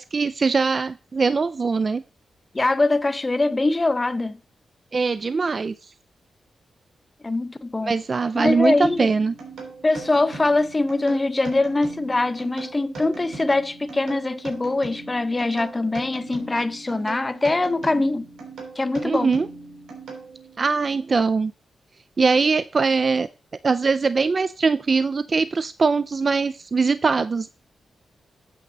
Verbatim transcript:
que você já renovou, né? E a água da cachoeira é bem gelada. É demais. É muito bom. Mas ah, vale Mas muito aí, a pena. O pessoal fala assim muito no Rio de Janeiro na cidade, mas tem tantas cidades pequenas aqui boas para viajar também, assim, para adicionar, até no caminho, que é muito bom. Uhum. Ah, então. E aí, é, às vezes é bem mais tranquilo do que ir para os pontos mais visitados.